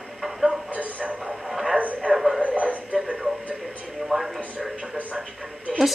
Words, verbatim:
Note to self: as ever, it is difficult to continue my research under such conditions.